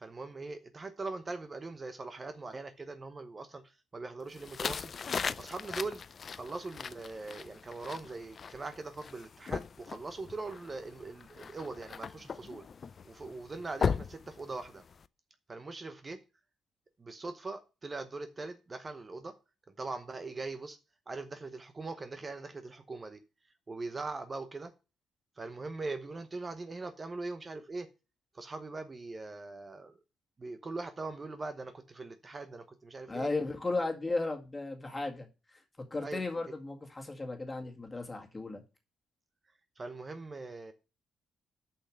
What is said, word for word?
فالمهم ايه، اتحاد الطلبه انت عارف بيبقى ليهم زي صلاحيات معينه كده، ان هم بيبقوا اصلا ما بيحضروش اليوم المتواصل. فاصحابنا دول خلصوا ال- يعني كان وراهم زي اجتماع كده خاص بالاتحاد، وخلصوا وطلعوا ال- ال- ال- الاوض، يعني ما دخلوش الفصول. وف- وفضلنا قاعدين احنا السته في اوضه واحده. فالمشرف جه بالصدفه، طلع الدور التالت دخل الاوضه، كان طبعا بقى ايه جاي بص عارف دخلة الحكومه، وكان داخل يعني دخلة الحكومه دي، وبيزعق بقى وكده. فالمهم بيقول انتوا اللي قاعدين هنا بتعملوا ايه ومش عارف ايه. فاصحابي بقى بي... آه، بي... كل واحد طبعا بيقول له بقى ده انا كنت في الاتحاد، ده انا كنت مش عارف ايه. ايوه كله قاعد بيهرب ب- بحاجه. فكرتني ايوه برضه بموقف حصل شبه كده عندي في المدرسه، هحكيه لك. فالمهم